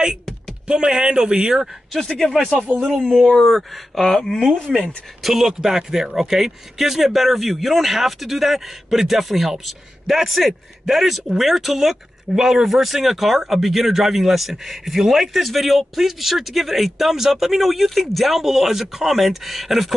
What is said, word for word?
I put my hand over here just to give myself a little more uh, movement to look back there, okay? Gives me a better view. You don't have to do that, but it definitely helps. That's it. That is where to look while reversing a car, a beginner driving lesson. If you like this video, please be sure to give it a thumbs up. Let me know what you think down below as a comment. And of course,